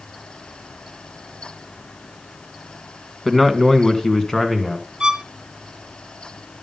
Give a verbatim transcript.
But not knowing what he was driving at.